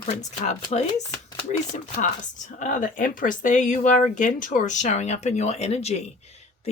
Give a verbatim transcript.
Prince card, please. Recent past. Ah, the Empress. There you are again, Taurus, showing up in your energy.